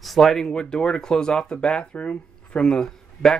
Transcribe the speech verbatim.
Sliding wood door to close off the bathroom from the back